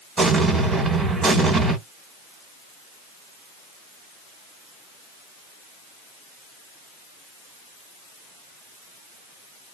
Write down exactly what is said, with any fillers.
(no speech)